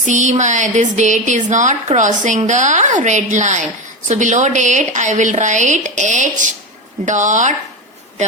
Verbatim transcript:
See, my this date is not crossing the red line. So below date I will write H dot